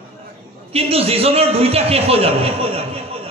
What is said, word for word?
কিন্তু যিজনৰ দুইটা শেষ হৈ যাব